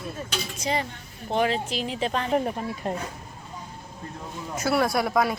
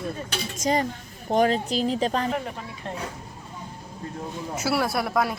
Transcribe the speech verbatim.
বুঝছেন, পরে চিনিতে পানি হলে পানি খাই, শুকনো চলে পানি